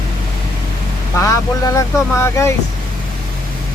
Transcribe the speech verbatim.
Pahabol na lang to mga guys.